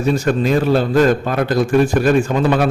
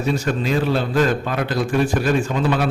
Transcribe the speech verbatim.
Rajini sir நேரில் வந்து பாராட்டுகள் தெரிவிச்சிருக்காரு. இது சம்பந்தமாக